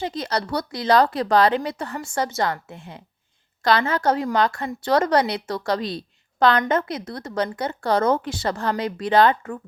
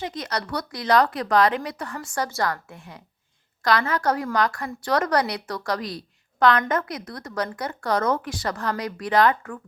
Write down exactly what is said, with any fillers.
कृष्ण की अद्भुत लीलाओं के बारे में तो हम सब जानते हैं। कान्हा कभी माखन चोर बने तो कभी पांडव के दूत बनकर कौरवों की सभा में विराट रूप